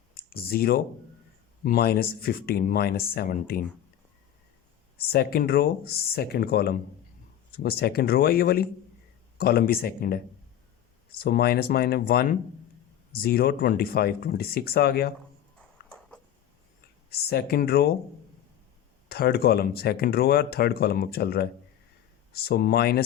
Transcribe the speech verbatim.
zero minus fifteen minus seventeen. Second row second column, so second row है ये वाली, column भी second है, so minus minus one zero twenty five twenty six आ गया. Second row third column, second row है और third column अब चल रहा है, सो माइनस